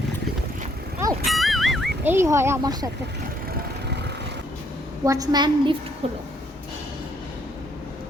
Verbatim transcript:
এই হয় আমার সাথে। ওয়াচম্যান লিফট খোলো।